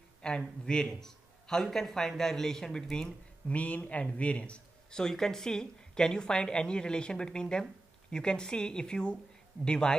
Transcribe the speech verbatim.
and variance. How you can find the relation between mean and variance? So you can see, can you find any relation between them? You can see if you divide